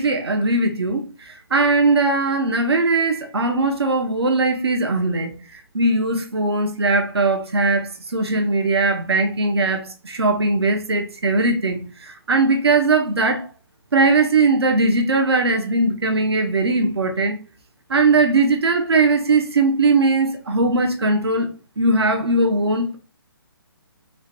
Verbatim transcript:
agree with you. And uh, nowadays, almost our whole life is online. We use phones, laptops, apps, social media, banking apps, shopping websites, everything. And because of that, privacy in the digital world has been becoming a very important. And the digital privacy simply means how much control you have your own